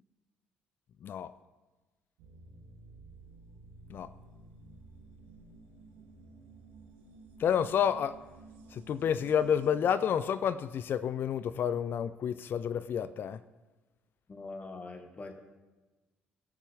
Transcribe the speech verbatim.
لا. لا. Te non so, se tu pensi che io abbia sbagliato, non so quanto ti sia convenuto fare una- un quiz sulla geografia a te. No, no, hai sbagliato.